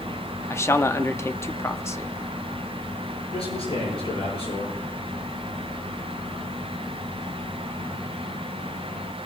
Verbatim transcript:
I shall not undertake to prophesy. Where's we stand, Mister Vavasor?